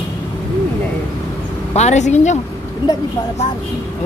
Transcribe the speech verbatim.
Pares ginjo. Tidak bisa pares.